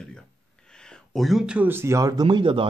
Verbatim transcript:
Oyun teorisi yardımıyla da